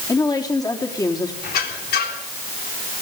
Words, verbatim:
inhalations of the fumes.